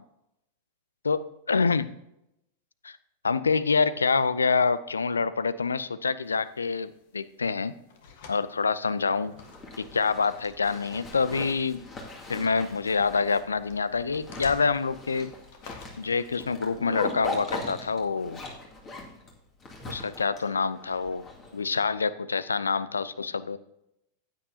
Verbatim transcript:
तो हम कहे कि यार क्या हो गया, क्यों लड़ पड़े, तो मैं सोचा कि जाके देखते हैं और थोड़ा समझाऊं कि क्या बात है क्या नहीं है। तो अभी फिर मैं मुझे याद आ गया, अपना दिन याद आ गया। याद है हम लोग के जो एक उसमें ग्रुप में लड़का हुआ करता था, वो उसका क्या तो नाम था, वो विशाल या कुछ ऐसा नाम था, उसको सब